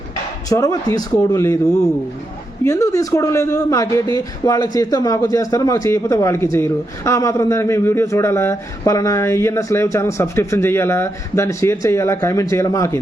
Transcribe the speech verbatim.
చొరవ తీసుకోవడం లేదు. ఎందుకు తీసుకోవడం లేదు? మాకేంటి, వాళ్ళకి చేస్తే మాకు చేస్తారు, మాకు చేయకపోతే వాళ్ళకి చేయరు. ఆ మాత్రం దానికి మేము వీడియో చూడాలా, పలానా ఈఎన్ఎస్ లైవ్ ఛానల్ సబ్స్క్రిప్షన్ చేయాలా, దాన్ని షేర్ చేయాలా, కామెంట్ చేయాలా? మాకు